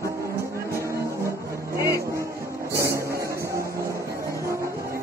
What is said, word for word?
(no speech)